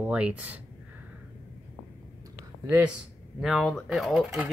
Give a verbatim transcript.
lights. This now it all. It